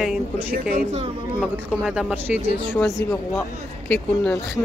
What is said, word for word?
كاين كلشي كاين كما قلت لكم. هذا مارشي ديال شوازي لو غوا كيكون الخميس